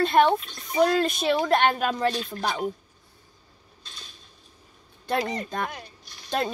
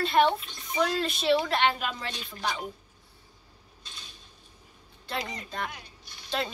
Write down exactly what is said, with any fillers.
health, full shield, and I'm ready for battle. Don't need that. Don't need